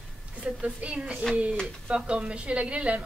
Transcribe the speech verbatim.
sätta oss in i, bakom kylargrillen